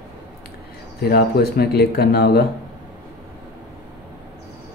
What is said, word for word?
फिर आपको इसमें क्लिक करना होगा।